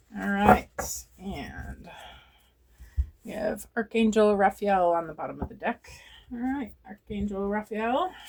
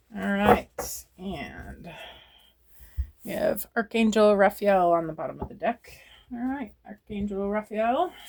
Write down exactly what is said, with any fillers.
All right, and we have Archangel Raphael on the bottom of the deck. All right, Archangel Raphael.